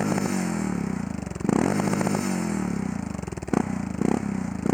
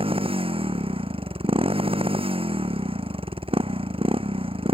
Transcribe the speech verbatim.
(no speech)